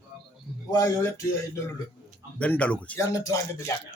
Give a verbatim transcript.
waaye yow yett yooyu dalu la benn dalu ko ci yàlla na tàng bi yàgg